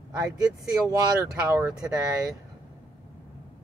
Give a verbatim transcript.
I did see a water tower today.